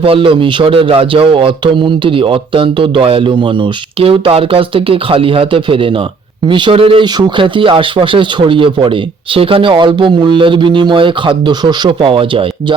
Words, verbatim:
বলল মিশরের রাজা ও অর্থমন্ত্রী অত্যন্ত দয়ালু মানুষ, কেউ তার কাছ থেকে খালি হাতে ফেরে না। মিশরের এই সুখ্যাতি আশপাশে ছড়িয়ে পড়ে, সেখানে অল্প মূল্যের বিনিময়ে খাদ্যশস্য পাওয়া যায়।